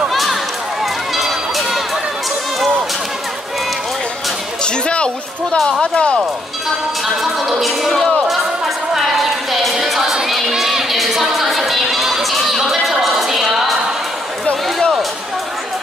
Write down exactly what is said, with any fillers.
진세야 오십 초다 하자.